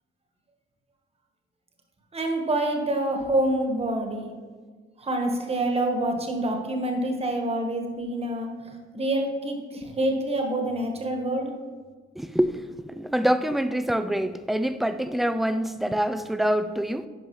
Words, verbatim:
I'm quite a homebody. Honestly, I love watching documentaries. I have always been a real kick lately about the natural world. Uh, documentaries are great. Any particular ones that have stood out to you?